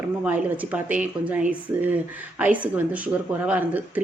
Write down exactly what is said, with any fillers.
அப்புறமா வாயில் வச்சு பார்த்தேன், கொஞ்சம் ஐஸு ஐஸுக்கு வந்து சுகர் குறைவாக இருந்தது. த்ரீ